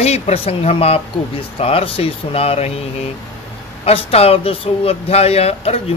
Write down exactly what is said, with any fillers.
यही प्रसंग हम आपको विस्तार से सुना रहे हैं। अष्टादशो अध्याय अर्जुन